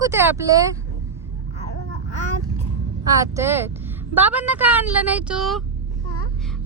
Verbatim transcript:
कुठे आपले आत आहेत. बाबांना का आणलं नाही तू?